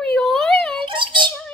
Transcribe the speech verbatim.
Oi, oi.